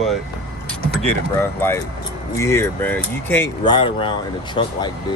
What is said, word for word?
But forget it, bro. Like, we here, bro. You can't ride around in a truck like this.